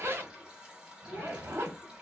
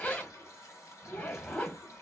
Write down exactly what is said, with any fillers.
(no speech)